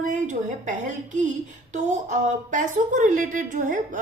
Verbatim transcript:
ने जो है पहल की तो पैसों को रिलेटेड जो है